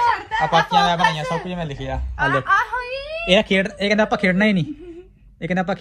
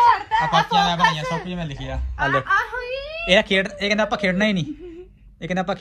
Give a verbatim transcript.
ਆਪਾਂ ਕੀ ਆਇਆ ਭਾਈਆਂ ਸਭ ਕੁਝ ਮੈਂ ਲਿਖਿਆ ਆ ਲੈ ਇਹ ਖੇਡ ਇਹ ਕਹਿੰਦਾ ਆਪਾਂ ਖੇਡਣਾ ਹੀ ਨਹੀਂ ਇਹ ਕਹਿੰਦਾ ਆਪਾਂ